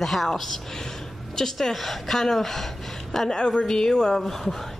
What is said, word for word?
the house. Just a kind of an overview of